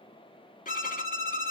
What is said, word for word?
(no speech)